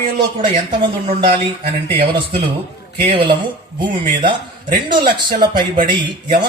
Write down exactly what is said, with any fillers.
సమయంలో కూడా ఎంతమంది ఉండాలి అని అంటే యవనస్తులు కేవలము భూమి మీద రెండు లక్షల పైబడి యవన